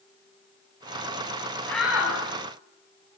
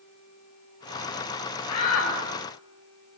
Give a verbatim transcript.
(no speech)